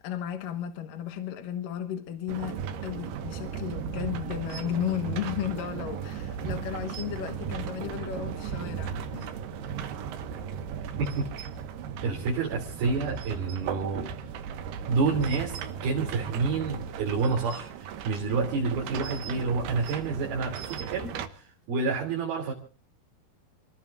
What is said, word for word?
انا معاك عامه، انا بحب الاغاني العربي القديمه قوي بشكل بجد مجنون. ده لو لو كانوا عايشين دلوقتي كان زماني بجري وراهم في الشوارع. الفكرة الأساسية إنه دول ناس كانوا فاهمين اللي هو أنا صح، مش دلوقتي دلوقتي الواحد إيه اللي هو أنا فاهم إزاي أنا صوتي حلو ولحد هنا بعرف